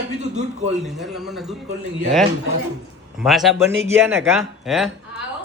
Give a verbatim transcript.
પીધું દૂધ cold drink એટલે મને દૂધ કોલ્ડ ડ્રિંક યાદ આવ્યું પાછું. માસા બની ગયા ને કા હે